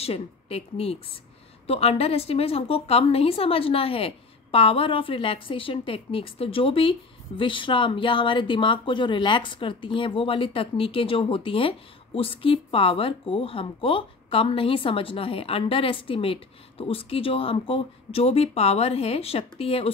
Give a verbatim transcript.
Techniques. तो under estimate हमको कम नहीं समझना है, पावर ऑफ रिलैक्सेशन टेक्निक्स। तो जो भी विश्राम या हमारे दिमाग को जो रिलैक्स करती हैं वो वाली तकनीकें जो होती हैं उसकी पावर को हमको कम नहीं समझना है, अंडर एस्टिमेट। तो उसकी जो हमको जो भी पावर है, शक्ति है,